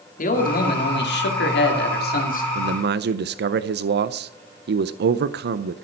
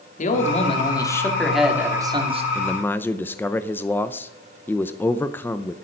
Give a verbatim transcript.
The old woman only shook her head at her son's. When the miser discovered his loss, he was overcome with